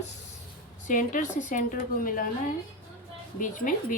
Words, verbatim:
Centre से centre को मिलाना है बीच में।